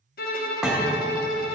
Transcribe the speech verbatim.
(no speech)